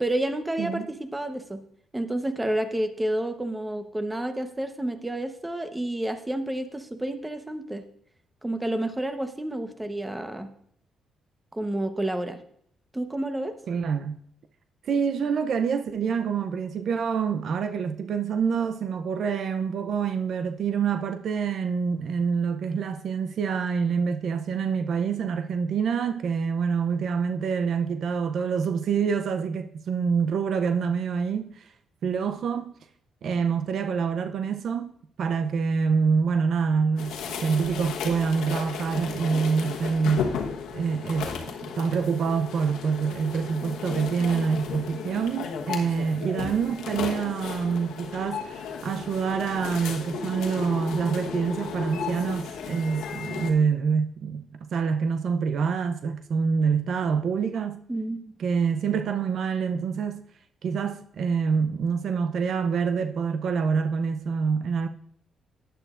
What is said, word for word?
pero ella nunca había Mm. participado de eso. Entonces, claro, la que quedó como con nada que hacer se metió a eso y hacían proyectos súper interesantes. Como que a lo mejor algo así me gustaría como colaborar. ¿Tú cómo lo ves? Claro. Sí, yo lo que haría sería como en principio, ahora que lo estoy pensando, se me ocurre un poco invertir una parte en, en lo que es la ciencia y la investigación en mi país, en Argentina, que bueno, últimamente le han quitado todos los subsidios, así que es un rubro que anda medio ahí flojo. Eh, me gustaría colaborar con eso para que, mm, bueno, nada, los científicos puedan trabajar y no estén eh, eh, están preocupados por, por el presupuesto que tienen a disposición. Eh, y también me gustaría mm, quizás ayudar a lo que son los- las residencias para ancianos, eh, de- de- o sea, las que no son privadas, las que son del Estado, públicas, Mm. que siempre están muy mal. Entonces, quizás, eh, no sé, me gustaría ver de poder colaborar con eso en algún